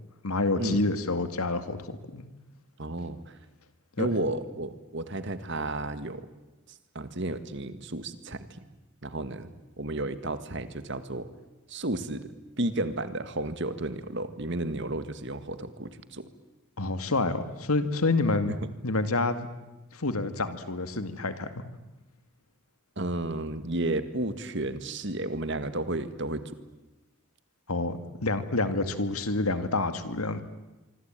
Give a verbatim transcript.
麻油鸡的时候加了猴头菇。哦，因为我我我太太她有啊、呃、之前有经营素食餐厅，然后呢，我们有一道菜就叫做素食 vegan 版的红酒炖牛肉，里面的牛肉就是用猴头菇去做。哦，好帅哦！所以所以你们你们家负责掌厨的是你太太吗？嗯，也不全是诶，我们两个都会都会煮。哦，两两个厨师，两个大厨这样子。